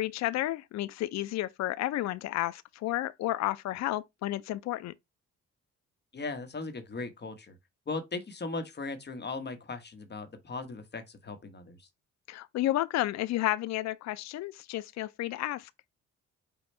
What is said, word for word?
each other makes it easier for everyone to ask for or offer help when it's important. Yeah, that sounds like a great culture. Well, thank you so much for answering all of my questions about the positive effects of helping others. Well, you're welcome. If you have any other questions, just feel free to ask.